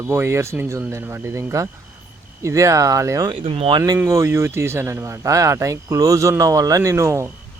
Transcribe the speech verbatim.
అబో years నుంచి ఉంది అనమాట ఇది. ఇంకా ఇదే ఆలయం. ఇది మార్నింగ్ వ్యూ తీసాను అనమాట. ఆ టైం క్లోజ్ ఉన్న వల్ల నేను